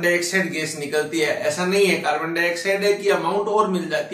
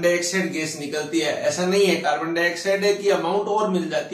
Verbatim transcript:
Dioxide gas निकलती है। ऐसा नहीं है, कार्बन डाइऑक्साइड की अमाउंट और मिल जाती है।